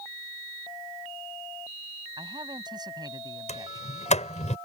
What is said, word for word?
I have anticipated the objection.